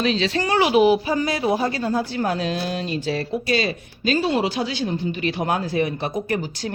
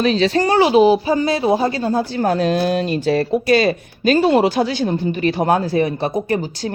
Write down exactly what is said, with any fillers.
저는 이제 생물로도 판매도 하기는 하지만은 이제 꽃게 냉동으로 찾으시는 분들이 더 많으세요. 그러니까 꽃게 무침